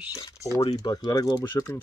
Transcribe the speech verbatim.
forty bucks. Is that a global shipping?